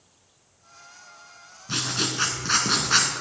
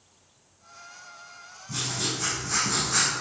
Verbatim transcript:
(no speech)